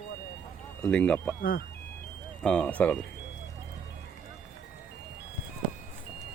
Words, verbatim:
ಲಿಂಗಪ್ಪ. ಹಾಂ ಸಹೋದರಿ.